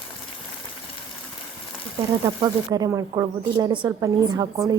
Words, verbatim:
ಈ ಥರ ದಪ್ಪ ಬೇಕಾದ್ರೆ ಮಾಡ್ಕೊಳ್ಬೋದು, ಇಲ್ಲಾಂದರೆ ಸ್ವಲ್ಪ ನೀರು ಹಾಕ್ಕೊಂಡು